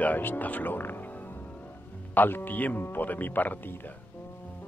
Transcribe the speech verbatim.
esta flor al tiempo de mi partida.